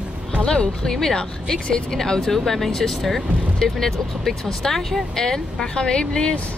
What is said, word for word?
Hallo, goedemiddag. Ik zit in de auto bij mijn zuster. Ze heeft me net opgepikt van stage. En waar gaan we heen, Liz?